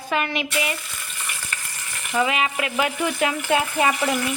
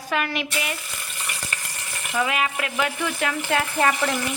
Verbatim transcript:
લસણની પેસ્ટ હવે આપણે બધું ચમચાથી આપણે